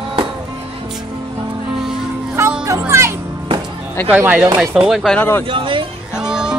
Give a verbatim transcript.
Không cấm quay. Anh quay mày đâu, mày xấu anh quay nó thôi.